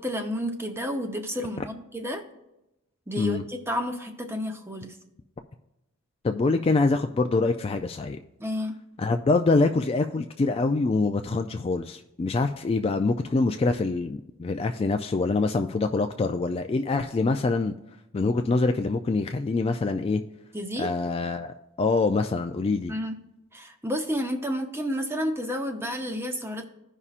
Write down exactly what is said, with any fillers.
ليمون كده ودبس رمان كده، امم. بيودي طعمه في حتة تانية خالص. طب بقول لك، انا عايز اخد برضه رايك في حاجه صحيح. ايه؟ انا بفضل اكل اكل كتير قوي وما بتخنش خالص، مش عارف ايه بقى. ممكن تكون المشكله في ال... في الاكل نفسه، ولا انا مثلا المفروض اكل اكتر، ولا ايه الاكل مثلا من وجهه نظرك اللي ممكن يخليني مثلا ايه؟ تزيد. اه, آه مثلا قولي لي. مم. بص، يعني انت ممكن مثلا تزود بقى اللي هي السعرات